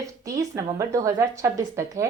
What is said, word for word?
तीस नवंबर दो हज़ार छब्बीस तक है।